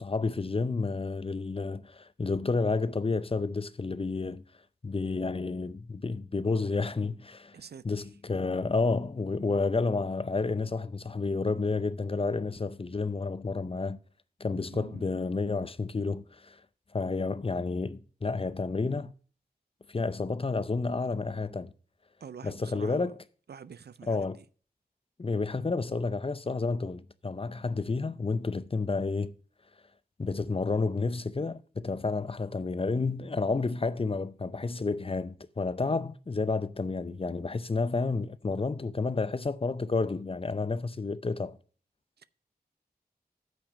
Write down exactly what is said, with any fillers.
صحابي في الجيم آه، لل- لدكتور العلاج الطبيعي بسبب الديسك اللي بي, بي يعني بي بيبوظ يعني. يا ساتر. ديسك اه آه، و- وجاله مع عرق نسا. واحد من صاحبي قريب ليا جدا جاله عرق نسا في الجيم وانا بتمرن معاه. كان بيسكوت ب مية وعشرين كيلو. فهي يعني لا، هي تمرينة فيها إصابتها أظن أعلى من أي حاجة تانية. اه الواحد بس خلي بصراحة، بالك. الواحد بيخاف من الحاجات اه، دي. بيحاول منها. بس أقول لك على حاجة الصراحة، زي ما أنت قلت، لو معاك حد فيها وأنتوا الاتنين بقى إيه، بتتمرنوا بنفس كده، بتبقى فعلا أحلى تمرينة. لأن أنا عمري في حياتي ما ما بحس بإجهاد ولا تعب زي بعد التمرينة دي. يعني بحس إن أنا فعلا اتمرنت، وكمان بحس إن أنا اتمرنت كارديو، يعني أنا نفسي بيتقطع.